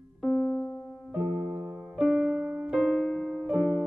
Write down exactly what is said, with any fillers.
(no speech)